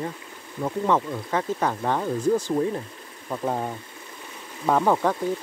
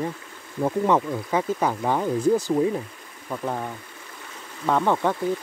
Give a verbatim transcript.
Nó cũng mọc ở các cái tảng đá ở giữa suối này, hoặc là bám vào các cái